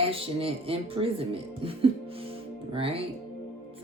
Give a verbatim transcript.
passionate imprisonment, right?